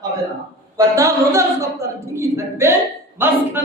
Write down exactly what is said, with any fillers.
পাবে না। তার রোজার সপ্তাহ ঠিকই থাকবে, মাঝখানে